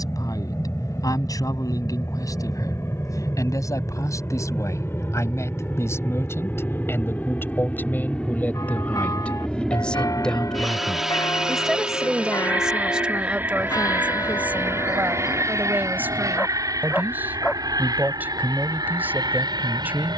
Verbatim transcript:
inspired. I'm traveling in quest of her. And as I passed this way, I met this merchant and the good old man who led the ride and sat down by them. Instead of sitting down, I snatched my outdoor things and hastened away, for the way was free. For this, we bought commodities of that country